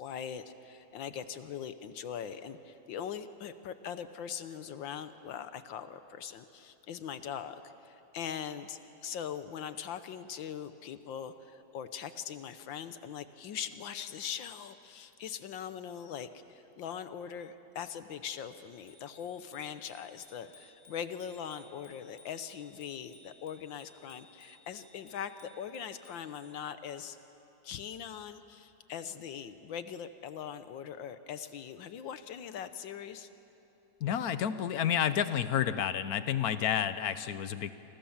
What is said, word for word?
quiet, and I get to really enjoy. And the only per other person who's around, well, I call her a person, is my dog. And so when I'm talking to people or texting my friends, I'm like, you should watch this show. It's phenomenal. Like Law and Order, that's a big show for me. The whole franchise, the regular Law and Order, the S U V, the organized crime. As in fact, the organized crime I'm not as keen on as the regular Law and Order or S V U. Have you watched any of that series? No, I don't believe. I mean, I've definitely heard about it, and I think my dad actually was a big